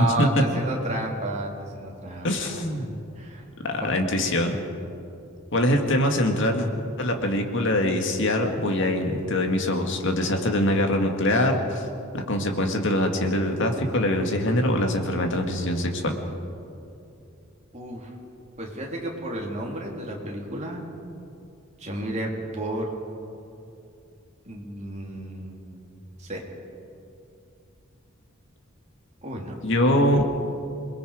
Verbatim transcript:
No, está haciendo trampa, está haciendo trampa. La, la intuición. ¿Cuál es el tema central de la película de Isiar Boyain? Te doy mis ojos. ¿Los desastres de una guerra nuclear, las consecuencias de los accidentes de tráfico, la violencia de género o las enfermedades de transmisión sexual? Uf, pues fíjate que por el nombre de la película, yo miré por mm, C. Uy, no. Yo